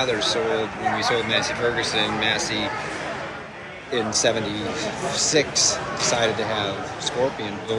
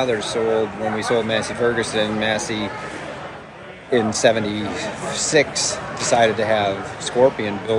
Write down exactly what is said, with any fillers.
Others sold when we sold Massey Ferguson. Massey in seventy-six decided to have Scorpion